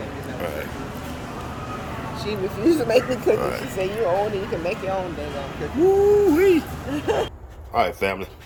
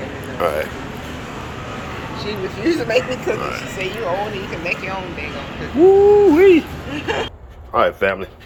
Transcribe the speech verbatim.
All right. She refused to make me cookies. Right. She said, you only can make your own dang on cookies. Woo-wee. All right, family.